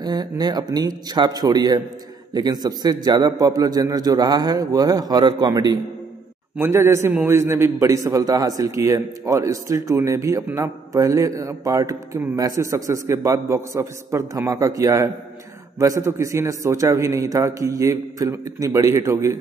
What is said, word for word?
ने अपनी छाप छोड़ी है, लेकिन सबसे ज्यादा पॉपुलर जनर जो रहा है वह है हॉरर कॉमेडी। मुंजा जैसी मूवीज ने भी बड़ी सफलता हासिल की है और स्त्री टू ने भी अपना पहले पार्ट के मैसिव सक्सेस के बाद बॉक्स ऑफिस पर धमाका किया है। वैसे तो किसी ने सोचा भी नहीं था कि ये फिल्म इतनी बड़ी हिट होगी।